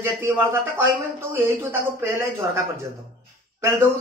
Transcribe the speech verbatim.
जेती बल तते कहबे तू एइठू ताको पेले झरका पर्यंत पेल दो